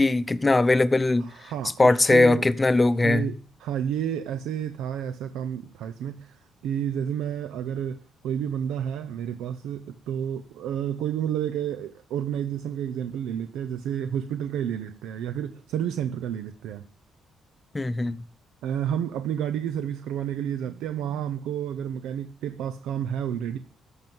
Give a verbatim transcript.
कि कितना अवेलेबल हाँ स्पॉट्स है और कितना तो लोग हैं। ये, हाँ ये ऐसे था, ऐसा काम था इसमें कि जैसे मैं, अगर कोई भी बंदा है मेरे पास, तो अ, कोई भी मतलब एक ऑर्गेनाइजेशन का एग्जांपल ले लेते हैं, जैसे हॉस्पिटल का ही ले लेते हैं या फिर सर्विस सेंटर का ले लेते हैं। हम्म हम्म अ, हम अपनी गाड़ी की सर्विस करवाने के लिए जाते हैं वहाँ, हमको अगर मैकेनिक के पास काम है ऑलरेडी,